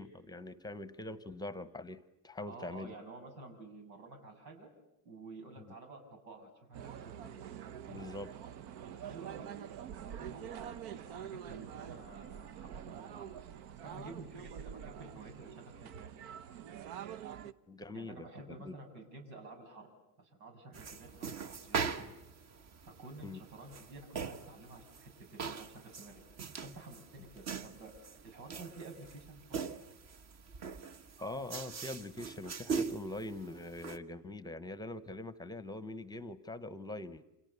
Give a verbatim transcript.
يعني تعمل كده وتتدرب عليه، تحاول آه، آه، تعمله. يعني هو مثلًا بيمرّنك على الحاجة ويقول لك إمم. تعالَ بقى تطبّقها، تشوف هتعمل إزاي. بالضبط. أنا عاجبني حاجة زي كده بقى في الهوايات اللي شغّال فيها دماغي. يعني أنا جميلة، باحب جميلة. مثلًا في الجيمز ألعاب الحرب، عشان أقعد أشغّل دماغي بقى وما اقعدش مكاني. فكون إمم. الشطرنج دي أنا كنت عايز أتعلّمها عشان حتّة إن أنا أشغّل دماغي دي، فأنت حمّستني كده. طب الحوار ده فيه application شوية؟ آه، آه، في application وفي حاجات online جميلة، يعني هي اللي أنا باكلّمك عليها اللي هو mini game وبتاع ده online.